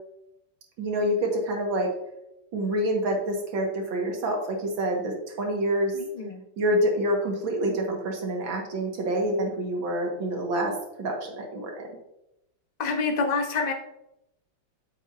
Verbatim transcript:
you know, you get to kind of like reinvent this character for yourself. Like you said, the twenty years, Mhm. you're a di- you're a completely different person in acting today than who you were, you know, the last production that you were in. I mean, the last time